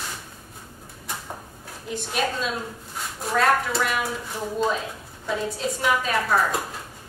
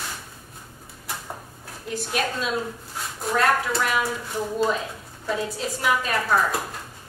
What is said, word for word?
is getting them wrapped around the wood, but it's, it's not that hard.